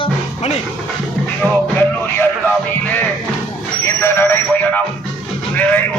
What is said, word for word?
கல்லூரி அருகாமையிலே இந்த நடைபயணம் நிறைவு